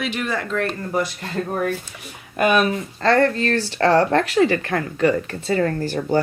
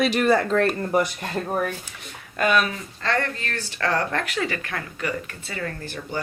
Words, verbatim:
do that great in the blush category. Um, I have used up, actually did kind of good considering these are blush